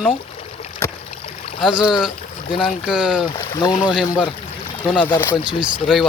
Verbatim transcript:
आज दिनांक नऊ नोव्हेंबर दोन हजार पंचवीस रविवार